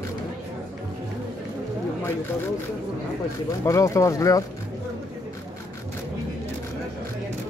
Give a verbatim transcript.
Мою, пожалуйста. Спасибо. Пожалуйста, ваш взгляд.